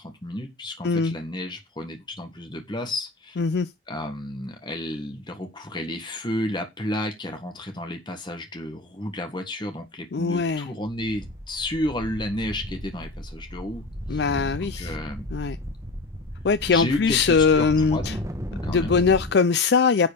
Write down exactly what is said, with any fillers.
trente minutes puisqu'en fait Mmh. la neige prenait de plus en plus de place. Mmh mh. Hem, elle recouvrait les feux, la plaque, elle rentrait dans les passages de roues de la voiture, donc les pneus Ouais. tournaient sur la neige qui était dans les passages de roues. Bah Donc, oui, heu ouais. Ouais, puis en j'ai eu plus, quelques sueurs hem, froides, quand de même. bonne heure comme ça, il y a